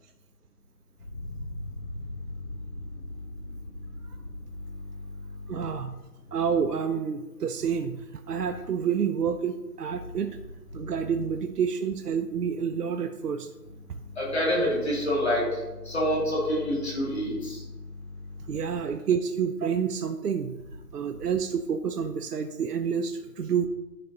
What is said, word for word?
Ah, oh, I'm the same. I had to really work it, at it. Guided meditations helped me a lot at first. A guided meditation like someone talking you through it. Yeah, it gives you brain something uh, else to focus on besides the endless to do.